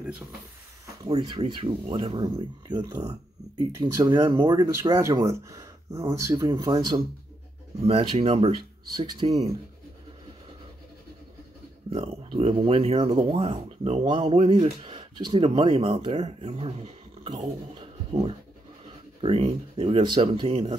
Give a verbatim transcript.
It's forty-three through whatever. We got the eighteen seventy-nine Morgan to scratch them with. Well, let's see if we can find some matching numbers. sixteen. No. Do we have a win here under the wild? No wild win either. Just need a money amount there, and we're gold. We're green. Yeah, we got a seventeen. That's